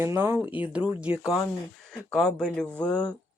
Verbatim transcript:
і другий камінь, кабель в